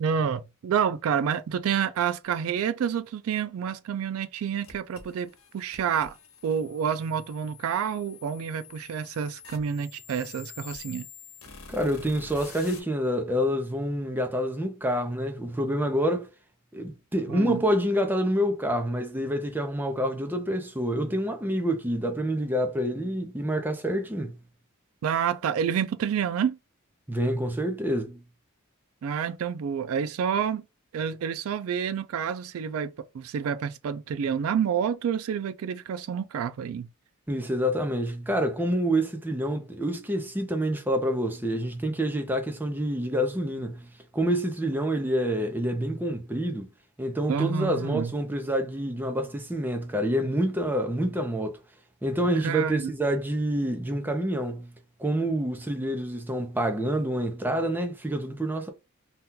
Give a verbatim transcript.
Não, não, cara, mas tu tem a- as carretas ou tu tem umas caminhonetinhas que é pra poder puxar? Ou, ou as motos vão no carro, ou alguém vai puxar essas caminhonetes, essas carrocinhas? Cara, eu tenho só as carretinhas, a- elas vão engatadas no carro, né? O problema agora, eh, te- uma Hum. pode ir engatada no meu carro, mas daí vai ter que arrumar o carro de outra pessoa. Eu tenho um amigo aqui, dá pra me ligar pra ele e e marcar certinho. Ah, tá. Ele vem pro trilhão, né? Vem, com certeza. Ah, então boa. Aí só ele ele só vê, no caso, se ele vai pa- se ele vai participar do trilhão na moto ou se ele vai querer ficar só no carro aí. Isso, exatamente. Cara, como esse trilhão, eu esqueci também de falar pra você, a gente tem que ajeitar a questão de, de gasolina. Como esse trilhão ele é, ele é bem comprido, então todas as motos Aham. vão precisar de, de um abastecimento, cara, e é muita, muita moto. Então a gente vai Cara, precisar de, de um caminhão. Como os trilheiros estão pagando uma entrada, né? Fica tudo por nossa.